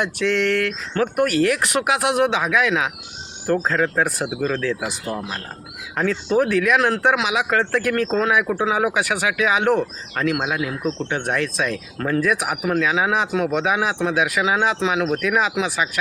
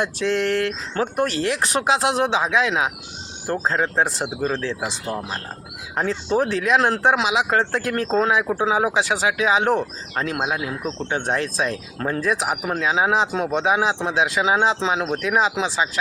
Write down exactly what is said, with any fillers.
मग तो एक सुखाचा जो धागा आहे ना तो खरं तर सद्गुरू देत असतो आम्हाला. आणि तो दिल्यानंतर मला कळतं की मी कोण आहे, कुठून आलो, कशासाठी आलो आणि मला नेमकं कुठं जायचं आहे. म्हणजेच आत्मज्ञानानं, आत्मबोधानं, आत्मदर्शनानं, आत्मानुभूतीनं, आत्मसाक्षात